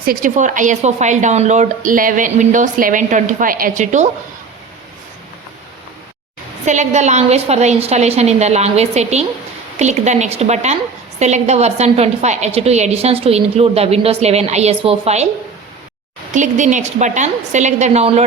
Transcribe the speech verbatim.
sixty-four I S O file download, eleven Windows eleven twenty-five H two. Select the language for the installation in the language setting. Click the next button. Select the version twenty-five H two editions to include the Windows eleven I S O file. Click the next button. Select the download